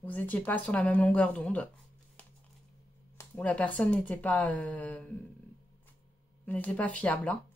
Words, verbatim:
vous n'étiez pas sur la même longueur d'onde, ou la personne n'était pas, euh, n'était pas fiable. Hein.